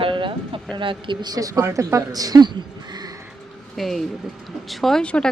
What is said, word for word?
আপনারা কি বিশ্বাস করতে পারছেন? এই দেখুন ছয়শো টাকা